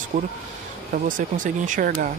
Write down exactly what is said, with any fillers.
escuro para você conseguir enxergar.